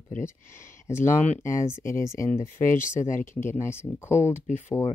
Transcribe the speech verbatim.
put it, as long as it is in the fridge so that it can get nice and cold before